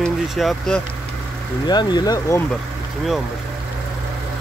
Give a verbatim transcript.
Deyishyapti. Buni ham yili o'n bir, ikki ming o'n bir.